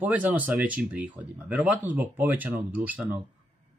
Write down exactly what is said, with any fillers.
povezano sa većim prihodima, verovatno zbog povećanog društvenog